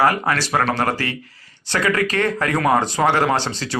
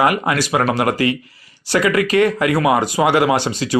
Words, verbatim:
അനുസ്മരണം നടത്തി. Secretary K Harikumar സ്വാഗതം ആശംസിച്ചു.